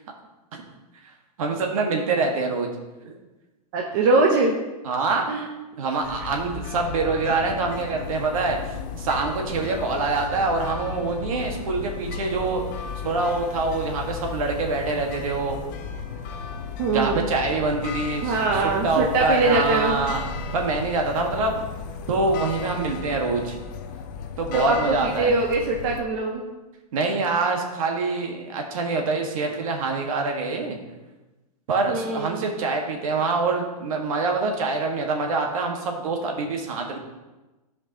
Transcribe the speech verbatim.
हम सब ना मिलते रहते हैं रोज। अ, रोज? हाँ, हम हम सब बेरोजगार हैं तो हम क्या करते हैं पता है, शाम को छह बजे कॉल आ जाता है और हम वो नहीं है स्कूल के पीछे जो थोड़ा वो था, वो जहाँ पे सब लड़के बैठे रहते थे, वो जहाँ पे चाय भी बनती थी, हाँ, सुट्टा सुट्टा पीने जाते हैं। पर मैं नहीं जाता था मतलब, तो वहीं पे हम मिलते हैं रोज, तो तो बहुत आपको मजा आता पीते है। होगे सुट्टा तुम लोग? नहीं यार, खाली अच्छा नहीं होता, ये सेहत के लिए हानिकारक है ये। पर हम हम्म। सिर्फ चाय पीते हैं वहाँ, और म- मजा बताओ चाय का भी नहीं आता, मजा आता है हम सब दोस्त अभी भी साथ